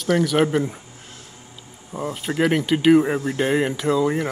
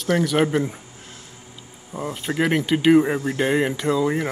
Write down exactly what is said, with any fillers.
things I've been uh, forgetting to do every day until, you know,